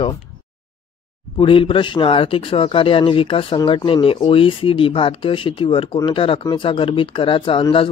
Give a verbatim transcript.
पुढील प्रश्न, आर्थिक सहकार्य आणि विकास संघटनेने ओ ई सी डी भारतीय शेतीवर कोणत्या रकमेचा गर्भित कराचा अंदाज